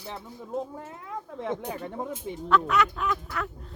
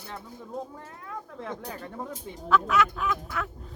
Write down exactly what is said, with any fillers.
แบบนั้นก็ลงแล้วแต่แบบแรกก็ยังไม่ได้เป็นอยู่